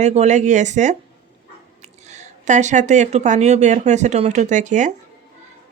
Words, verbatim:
গলে গিয়েছে, তার সাথে একটু পানিও বের হয়েছে টমেটো থেকে।